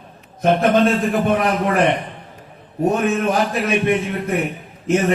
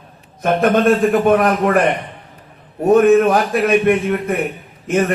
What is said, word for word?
சட்டமன்றத்துக்கு போனால் கூட ஓரிரு வார்த்தைகளை பேசிவிட்டு